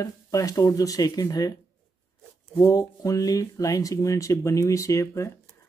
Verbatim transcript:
first और जो second है वो ओनली लाइन सेगमेंट से बनी हुई शेप है,